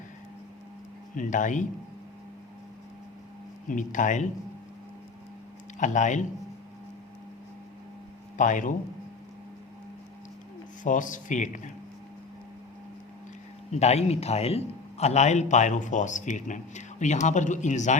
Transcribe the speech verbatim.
Di methyl allyl pyro phosphate में, di methyl allyl pyrophosphate में। और यहाँ पर जो इंजाइम